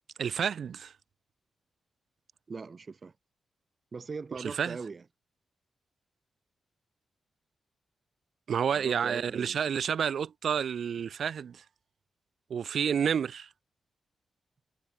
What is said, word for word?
الفهد. لا مش الفهد، بس هي انت مش قربت الفهد. قوي يعني. ما هو قربت يعني قوي اللي قوي. شا- اللي شبه القطة الفهد، وفي النمر.